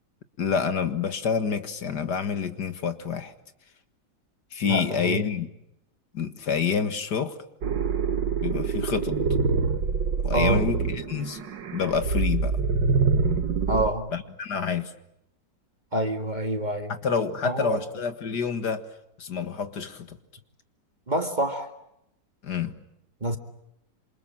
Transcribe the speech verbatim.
لا، انا بشتغل ميكس، يعني بعمل الاتنين في وقت واحد. في لا يعني. ايام في ايام الشغل بيبقى في خطط، وايام اه. الويك اندز ببقى فري بقى، اه. بعمل اللي انا عايزه. ايوه ايوه ايوه. حتى لو حتى لو هو هشتغل في اليوم ده، بس ما بحطش خطط. بس صح. امم. بس